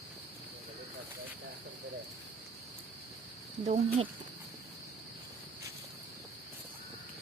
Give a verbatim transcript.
ดงเห็ด